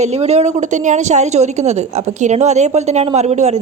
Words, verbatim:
വെല്ലുവിളിയോട് കൂടി തന്നെയാണ് ശാരി ചോദിക്കുന്നത്. അപ്പോൾ കിരണും അതേപോലെ തന്നെയാണ് മറുപടി പറയുന്നത്.